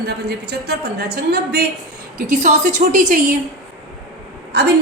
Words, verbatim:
पंद्रह पंजे पचहत्तर, पंद्रह छंग नब्बे, क्योंकि सौ से छोटी चाहिए। अब